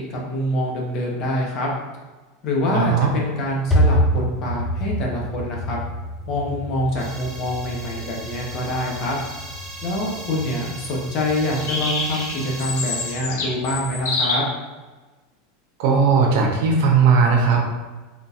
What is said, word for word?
กับมุมมองเดิมๆได้ครับหรือว่าจะเป็นการสลับบทบาทให้แต่ละคนนะครับมองมุมมองจากมุมมองใหม่ๆแบบนี้ก็ได้ครับแล้วคุณเนี่ยสนใจอยากจะลองทำกิจกรรมแบบนี้ดูบ้างไหมล่ะครับก็จากที่ฟังมานะครับ